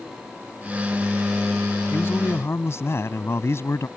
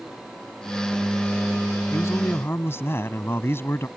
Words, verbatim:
There's only a harmless lad, and while these were